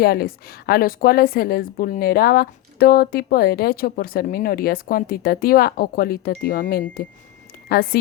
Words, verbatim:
a los cuales se les vulneraba todo tipo de derecho por ser minorías cuantitativa o cualitativamente. Así,